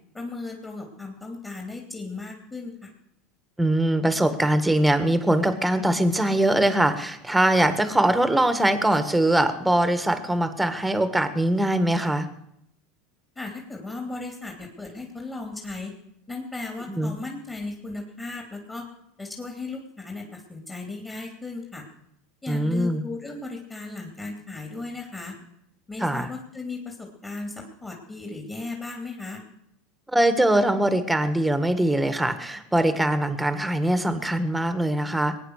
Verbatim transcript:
ประเมินตรงกับความต้องการได้จริงมากขึ้นค่ะ อืมประสบการณ์จริงเนี่ยมีผลกับการตัดสินใจเยอะเลยค่ะถ้าอยากจะขอทดลองใช้ก่อนซื้ออะบริษัทเขามักจะให้โอกาสนี้ง่ายไหมคะค่ะถ้าเกิดว่าบริษัทเนี่ยเปิดให้ทดลองใช้นั่นแปลว่าอือฮึเขามั่นใจในคุณภาพแล้วก็จะช่วยให้ลูกค้าเนี่ยตัดสินใจได้ง่ายขึ้นค่ะออืย่าลืมดูมเรื่องบริการหลังการขายด้วยนะคะไม่ทค่ะราบว่าเคยมีประสบการณ์ซัปพอร์ตดีหรือแย่บ้างไหมคะ เคยเจอทั้งบริการดีและไม่ดีเลยค่ะบริการหลังการขายเนี่ยสำคัญมากเลยนะคะ